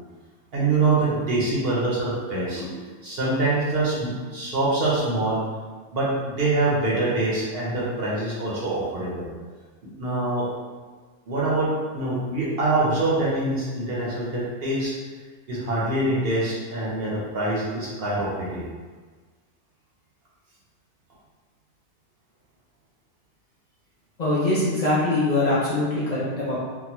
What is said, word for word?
And you know, the desi burgers are the best. Sometimes the sm- shops are small, but they have better taste and the price is also affordable. Now, what about, no, we I observed that in this international, the taste is hardly any taste, and uh, the price is skyrocketing. Uh, yes, exactly. You are absolutely correct about